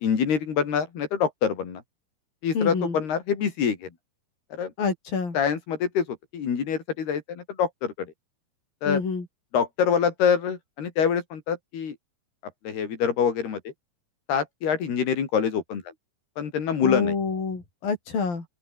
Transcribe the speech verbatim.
Engineering बनणार, नाहीतर doctor बनणार. हं, तिसरा तो हं. बनणार हे बी-सी-ए घेणार. कारण अच्छा. सायन्समध्ये तेच होतं, की इंजिनिअरसाठी जायचं आहे, नाहीतर डॉक्टरकडे. तर हं, हं. डॉक्टरवाला तर आणि त्यावेळेस म्हणतात, की आपल्या हे विदर्भ वगैरेमध्ये सात की आठ इंजिनिअरिंग कॉलेज ओपन झाले. पण त्यांना मुलं नाही. ओह! अच्छा.